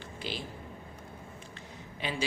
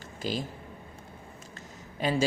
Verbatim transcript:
Okay? And then